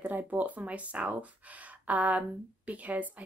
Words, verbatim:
that I bought for myself, um, because I